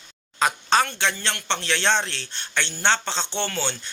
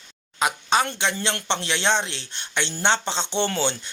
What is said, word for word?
At ang ganyang pangyayari ay napaka-common